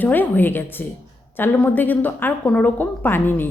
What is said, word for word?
ঝরে হয়ে গেছে। চালের মধ্যে কিন্তু আর কোনো রকম পানি নেই।